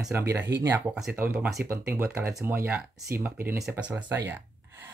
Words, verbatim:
sedang birahi. Ini aku kasih tahu informasi penting buat kalian semua ya. Simak videonya sampai selesai ya.